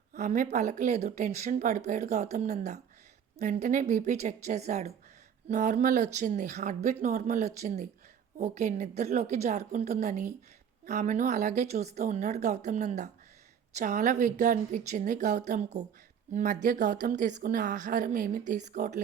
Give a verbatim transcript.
ఆమె పలకలేదు. టెన్షన్ పడిపోయాడు గౌతమ్ నంద. వెంటనే బీపీ చెక్ చేశాడు. నార్మల్ వచ్చింది. హార్ట్ బీట్ నార్మల్ వచ్చింది. ఓకే, నిద్రలోకి జారుకుంటుందని ఆమెను అలాగే చూస్తూ ఉన్నాడు గౌతమ్ నంద. చాలా వీక్గా అనిపించింది గౌతమ్కు. మధ్య గౌతమ్ తీసుకునే ఆహారం ఏమీ తీసుకోవట్లేదు.